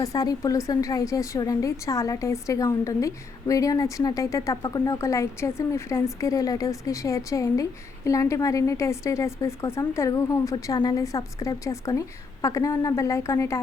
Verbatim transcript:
ఒకసారి పులుసుని ట్రై చేసి చూడండి, చాలా టేస్టీగా ఉంటుంది. వీడియో నచ్చినట్టయితే తప్పకుండా ఒక లైక్ చేసి మీ ఫ్రెండ్స్కి రిలేటివ్స్కి షేర్ చేయండి. ఇలాంటి మరిన్ని టేస్టీ రెసిపీస్ కోసం తెలుగు హోమ్ ఫుడ్ ఛానల్ని సబ్స్క్రైబ్ చేసుకొని పక్కనే ఉన్న బెల్ ఐకాన్ని ట్యాప్